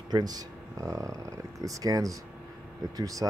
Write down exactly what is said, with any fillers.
prints. Uh, it scans the two sides.